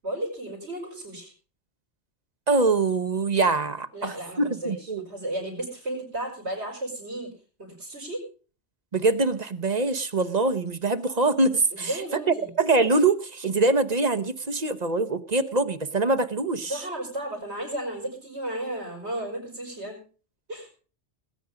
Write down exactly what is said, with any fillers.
بقول لك ايه، ما تيجي ناكل سوشي؟ اوه يا. لا لا، ما تهزريش ما تهزري، يعني البيست فريند بتاعتي بقالي عشر سنين ما جبت السوشي. بجد ما بحبهاش والله، مش بحبه خالص. ازاي يا فاكره بنتي؟ فاكره يا لولو، انت دايما تقولي هنجيب سوشي فبقول لك اوكي اطلبي، بس انا ما بصراحه باكلوش. انا مستعبط، انا عايزه انا عايزاكي تيجي معايا مره ناكل سوشي يعني.